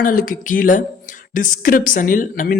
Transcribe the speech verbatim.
சேனலுக்கு கீழே டிஸ்கிரிப்ஷனில் நம்ம